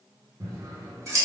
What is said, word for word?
(no speech)